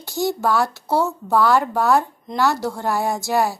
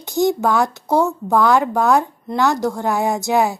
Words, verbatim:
एक ही बात को बार बार ना दोहराया जाए।